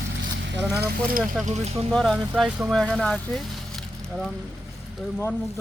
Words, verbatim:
কারণ এখানে পরিবেশটা খুবই সুন্দর। আমি প্রায় সময় এখানে আসি, কারণ ওই মন মুগ্ধ